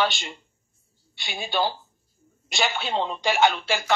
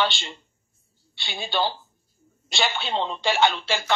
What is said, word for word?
Je finis donc. J'ai pris mon hôtel à l'hôtel